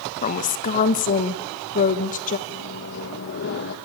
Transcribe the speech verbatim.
from Wisconsin, rodent